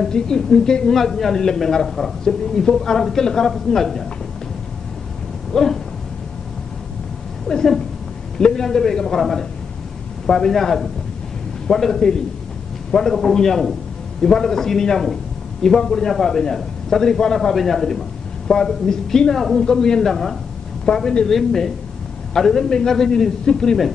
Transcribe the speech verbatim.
nke ngadnya ni lemme ngaraf khara il faut arab kel khara fas ngadnya voilà c'est simple lemme nga be ga khara mane fa be nya hadi wanda ka teli wanda ka foru nyamu ifanda ka sini nyamu ifan ko nya fa be nya sadri fa na fa be nya kedima fa miskina hun kam yendanga fa be ni remme ada remme ngave ni supprimer